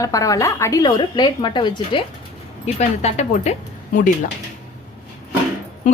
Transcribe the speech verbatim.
பரவாயில்ல. அடியில் ஒரு பிளேட் மட்டும் வச்சுட்டு இப்போ இந்த தட்டை போட்டு மூடிடலாம்.